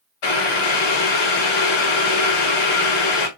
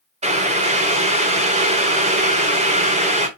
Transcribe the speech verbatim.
(no speech)